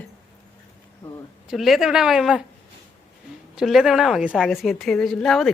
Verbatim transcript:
ਚੁੱਲ੍ਹੇ ਤੇ ਬਣਾਵਾਂਗੇ ਮੈਂ ਚੁੱਲ੍ਹੇ ਤੇ ਬਣਾਵਾਂਗੇ ਸਾਗ ਅਸੀਂ ਇੱਥੇ ਦੇ ਚੁੱਲ੍ਹਾ ਉਹ